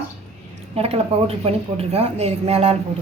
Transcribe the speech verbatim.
நடக்கலை பவுட்ரு பண்ணி போட்டிருக்கேன். இந்த இதுக்கு மேலால் போட்டு